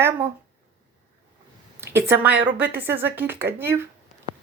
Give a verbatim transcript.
І це має робитися за кілька днів.